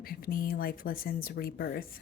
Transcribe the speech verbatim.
Epiphany, life lessons, rebirth.